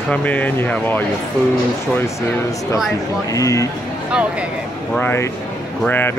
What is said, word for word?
Come in, you have all your food choices, stuff you can eat. Oh, okay, okay. Right, grab